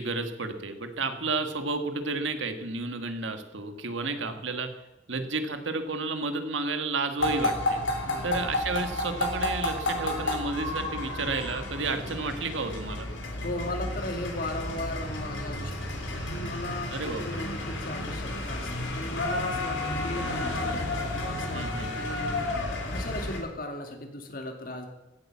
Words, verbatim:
गरज पडते. बट आपला स्वभाव कुठेतरी नाही का एक न्यूनगंड असतो किंवा नाही का आपल्याला लज्जेखातर कोणाला मदत मागायला लाजही वाटते. तर अशा वेळेस स्वतःकडे लक्ष ठेवताना मदतीसाठी विचारायला कधी अडचण वाटली का हो तुम्हाला? हो, मला तर हे वारंवार माझ्या आयुष्यात मला अरे बापरे! मदतीची आवश्यकता असते. मला असं वाटतं की कशाला क्षुल्लक कारणासाठी दुसऱ्याला त्रास